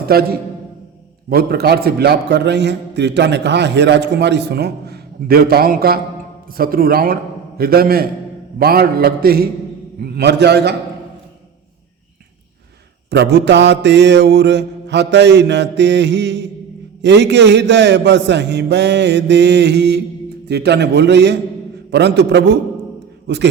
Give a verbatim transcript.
पिताजी बहुत प्रकार से विलाप कर रही हैं। त्रिजटा ने कहा, हे राजकुमारी सुनो, देवताओं का शत्रु रावण हृदय में बाण लगते ही मर जाएगा। प्रभुता तेउर हतई न तेही, यही के हृदय बसहि बै देही। त्रिजटा ने बोल रही है, परंतु प्रभु